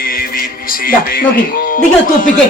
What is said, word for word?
നോക്കി, നിങ്ങൾ തോപ്പിക്കേ.